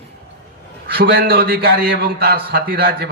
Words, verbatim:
শুভেন্দু অধিকারী এবং তার সাথীরা